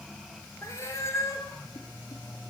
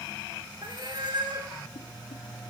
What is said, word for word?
(no speech)